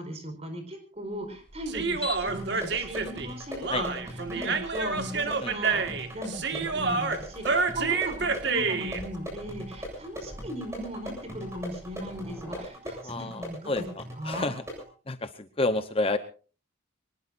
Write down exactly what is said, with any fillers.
でしょうかね。結構タイムリーに聞こえるので、ちょっと飛ばしやすいはい。Live from the ないと Anglia 思う Ruskin 時 Open も Day. ざると思いますし、そういうこともある 1350. ので、楽しみにもなってくるかもしれないんですが、大地さんああ、はいかがですか？そうですか？なんかすっごい面白いアイ